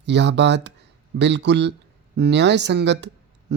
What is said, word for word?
यह बात बिल्कुल न्याय संगत